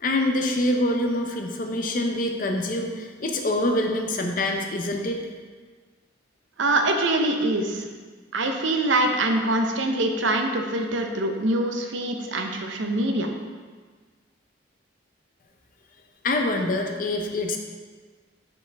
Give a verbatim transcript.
And the sheer volume of information we consume, it's overwhelming sometimes, isn't it? Uh, it really is. I feel like I'm constantly trying to filter through news feeds and social media. I wonder if it's